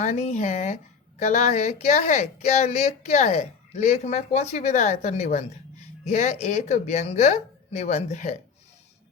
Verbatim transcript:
कहानी है, कला है, क्या है, क्या लेख क्या है, लेख में कौन सी विधा है, तो निबंध। यह एक व्यंग्य निबंध है।